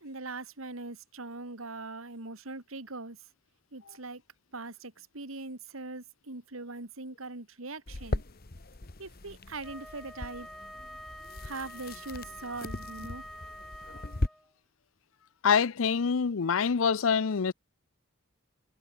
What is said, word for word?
And the last one is strong uh, emotional triggers. It's like past experiences influencing current reaction. If we identify the type, half the issue is solved, you know. I think mine wasn't